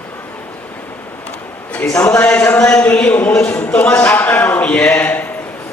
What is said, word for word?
சமுதாய சமுதாயம் சொல்லி உங்களுக்கு சுத்தமா சாப்பிட்டாங்க